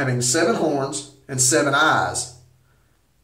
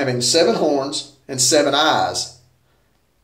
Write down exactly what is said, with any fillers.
having seven horns and seven eyes.